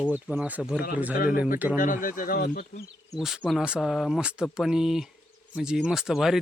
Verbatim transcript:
गवत पण असं भरपूर झालेलं आहे मित्रांनो. ऊस पण असा मस्तपणी म्हणजे मस्त भारी